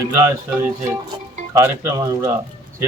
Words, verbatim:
విగ్రహావిష్కరణ చేసే కార్యక్రమాన్ని కూడా